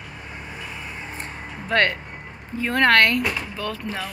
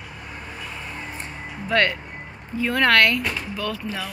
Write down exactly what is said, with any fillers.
But you and I both know